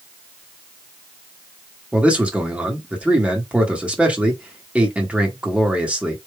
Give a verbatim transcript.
While this was going on, the three men, Porthos especially, ate and drank gloriously.